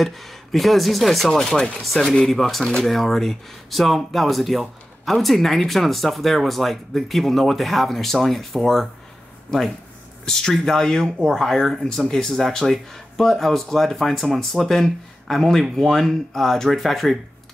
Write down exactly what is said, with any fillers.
because these guys sell like like seventy, eighty bucks on eBay already. So that was the deal. I would say ninety percent of the stuff there was like the people know what they have and they're selling it for like street value or higher in some cases actually. But I was glad to find someone slipping. I'm only one uh, Droid Factory